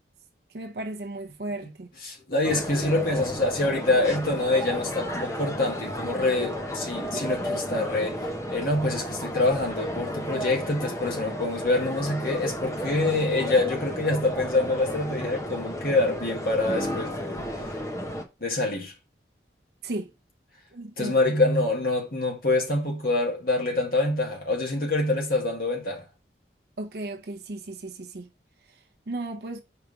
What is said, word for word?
que me parece muy fuerte. No, y es que si lo piensas, o sea, si ahorita el tono de ella no está como cortante, como re, sí, sino que está re, eh, no, pues es que estoy trabajando por tu proyecto, entonces por eso no podemos verlo, no sé qué, es porque ella, yo creo que ya está pensando en la estrategia de cómo quedar bien para después de, de salir. Sí, Entonces, marica, no, no, no puedes tampoco dar- darle tanta ventaja. O yo siento que ahorita le estás dando ventaja. ok, ok, sí, sí, sí, sí, sí. No, pues